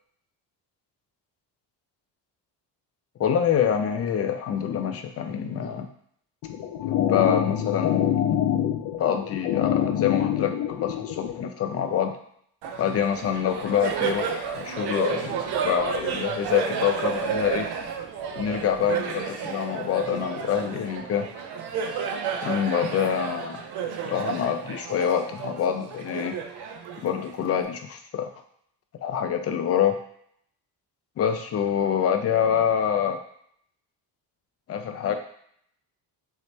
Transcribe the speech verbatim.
والله يعني هي الحمد لله ماشية، فاهمني. ما ب- مثلا بقضي زي ما قلت لك، بصحى الصبح نفطر مع بعض. بعدين مثلا لو كل واحد هيروح شغله أو بقى يذاكر بقى وكده، بعدين إيه، نرجع بقى نتغدى كلنا مع بعض أنا وأهلي يعني كده. بعدها راح نقضي شوية وقت مع بعض، بعدين إيه، برضه كل واحد يشوف الحاجات اللي وراه بس. وبعديها بقى آخر حاجة